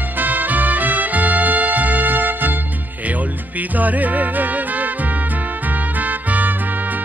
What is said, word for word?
Que olvidaré